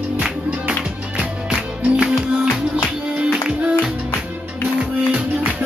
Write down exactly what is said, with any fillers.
(no speech)